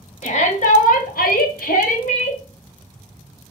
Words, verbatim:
ten dollars? Are you kidding me?